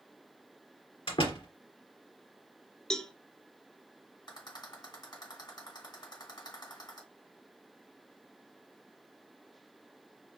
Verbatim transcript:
(no speech)